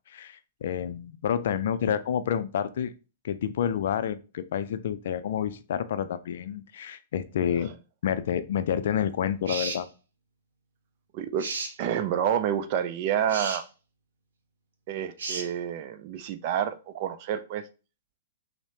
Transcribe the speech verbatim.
Eh, pero también me gustaría como preguntarte qué tipo de lugares, qué países te gustaría como visitar para también este, merte- meterte en el cuento, la verdad. Uy, uy, bro, me gustaría este, visitar o conocer, pues,